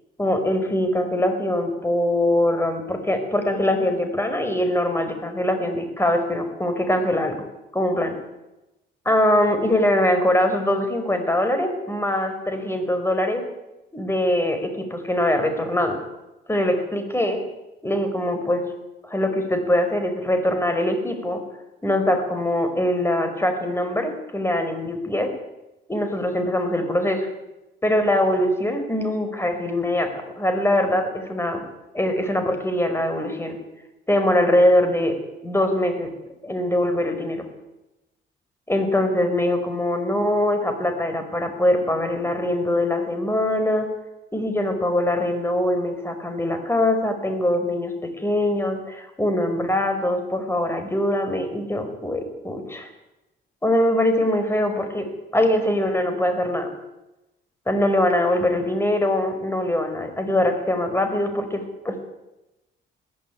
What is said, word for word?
como el sí cancelación por, porque, por cancelación temprana y el normal de cancelación de cada vez que uno como que cancela algo, como un plan. Um, y se le habían cobrado esos doscientos cincuenta dólares más trescientos dólares de equipos que no había retornado. Entonces le expliqué, le dije como pues lo que usted puede hacer es retornar el equipo, nos da como el uh, tracking number que le dan en U P S y nosotros empezamos el proceso. Pero la devolución nunca es inmediata. O sea, la verdad es una, es, es una porquería la devolución. Se demora alrededor de dos meses en devolver el dinero. Entonces me dijo como, no, esa plata era para poder pagar el arriendo de la semana. Y si yo no pago el arriendo hoy me sacan de la casa, tengo dos niños pequeños, uno en brazos, por favor ayúdame. Y yo, fue, pucha. O sea, me pareció muy feo porque ahí en serio uno no puede hacer nada. O sea, no le van a devolver el dinero, no le van a ayudar a que sea más rápido porque pues,